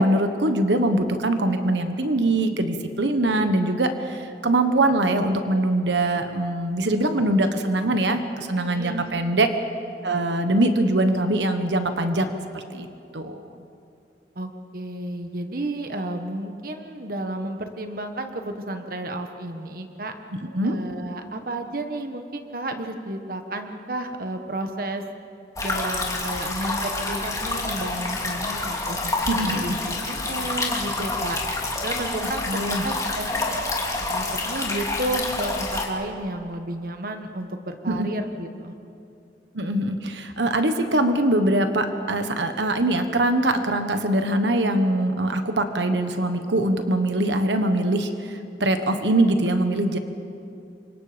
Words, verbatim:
Menurutku juga membutuhkan komitmen yang tinggi, kedisiplinan, dan juga kemampuan lah ya untuk menunda, mmm, bisa dibilang menunda kesenangan ya, kesenangan jangka pendek, eee, demi tujuan kami yang jangka panjang, seperti itu. Oke, jadi, eee, mungkin dalam mempertimbangkan keputusan trade off ini, Kak, Mhm. eee, apa aja nih mungkin Kakak bisa ceritakan kah, eee, proses dalam kayak membuat keputusan nih dan misalnya kayak prosesnya dari banyaknya gitu, Kak. Dan tentukan apakah misalnya Kakaknya butuh ke tempat lain yang lebih nyaman untuk berkarir Mhm. gitu? Mhm mhm. Eee, ada sih Kak mungkin beberapa, eee, sa eee, ini ya, kerangka-kerangka sederhana yang, eee, aku pakai dan suamiku untuk memilih akhirnya memilih trade off ini gitu ya, memilih ja